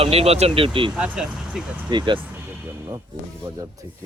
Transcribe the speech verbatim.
নির্বাচন ডিউটি। আচ্ছা ঠিক আছে ঠিক আছে। জন্য বাজার থেকে